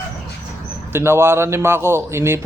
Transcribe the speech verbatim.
Tinawaran ni Mako, inip